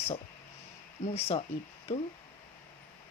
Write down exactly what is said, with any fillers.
muso. Muso itu